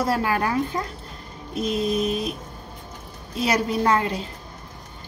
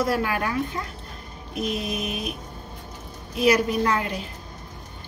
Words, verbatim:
de naranja y, y el vinagre.